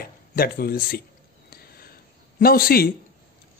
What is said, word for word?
that we will see. Now see,